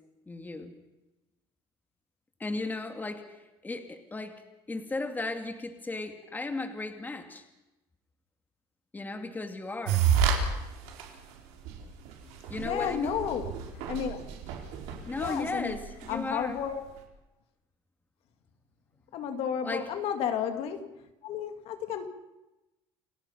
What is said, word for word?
in you. And you know, like, it, like instead of that, you could say, I am a great match. You know, because you are. You know yeah, what I mean? No. I mean, no, yes, yes I mean, I'm hardcore. I'm adorable. Like, I'm not that ugly. I mean, I think I'm